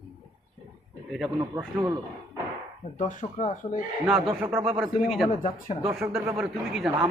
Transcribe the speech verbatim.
এটা কোনো প্রশ্ন হলো? দর্শকরা আসলে না, দর্শকরা ব্যাপারে তুমি কি জানো? দর্শকদের ব্যাপারে তুমি কি জানো?